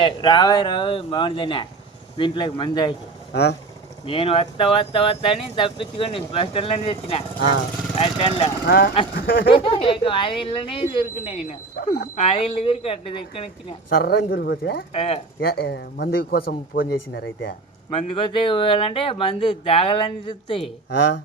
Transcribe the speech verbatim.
రావే రావే బాగుంటుందా దీంట్లోకి మంది అయితే నేను వస్తా వస్తా వస్తా అని తప్పించుకొని బస్ స్టాండ్లోనే తెచ్చిన బస్ స్టాండ్లో అది ఇల్లునే దొరుకున్నా నేను అది ఇల్లు దొరికి అట్లా దొరుకుని వచ్చిన సర్రని దొరికిపోతే మందు కోసం ఫోన్ చేసినారు అయితే మందు కోసం పోవాలంటే మందు తాగాలని చూస్తాయి